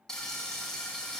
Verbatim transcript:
(no speech)